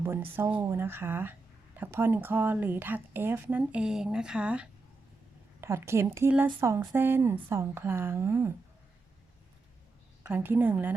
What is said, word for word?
บนโซ่นะคะถักพอหนึ่งคอหรือถัก F นั่นเองนะคะถอดเข็มทีละสองเส้นสองครั้งครั้งที่หนึ่งแล้ว